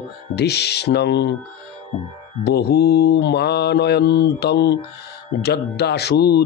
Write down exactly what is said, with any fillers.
ধিষ্ণং বহুমানয়ন্তং যদ্দাসু